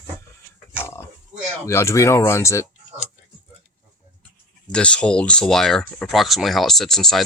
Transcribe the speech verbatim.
Uh, the Arduino runs it. This holds the wire, approximately how it sits inside